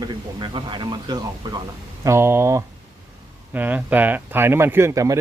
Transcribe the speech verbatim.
มาถึงผมเนี่ยเขาถ่ายน้ำมันเครื่องออกไปก่อนแล้วอ๋อนะแต่ถ่ายน้ำมันเครื่องแต่ไม่ได้